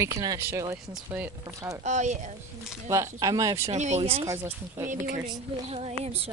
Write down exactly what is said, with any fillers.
We cannot show license plate for private. Oh yeah. But I might have shown anyway, a police guys, car's license plate. Who cares? Who the hell I am, so